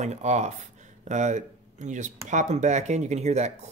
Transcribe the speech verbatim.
off. Uh, you just pop them back in. You can hear that